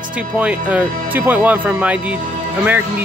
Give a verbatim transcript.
two point one from my D American D